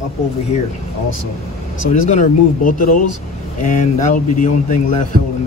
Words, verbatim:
up over here also. So just gonna remove both of those, and that will be the only thing left holding